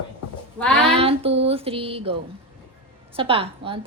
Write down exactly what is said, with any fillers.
One, two, three, go. Isa pa. One,